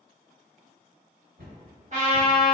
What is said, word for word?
(no speech)